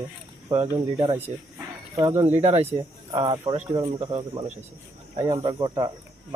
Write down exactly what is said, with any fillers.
কয়েকজন লিডার আইছে কয়েকজন লিডার আইছে আর ফরেস্ট ডিপার্টমেন্টের কয়েকজন মানুষ আইছে আই আমরা গোটা